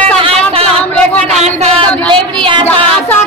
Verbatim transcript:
delivery आता